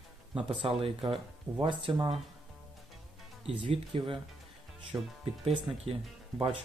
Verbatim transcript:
написали, яка у вас ціна і звідки ви, щоб підписники бачили.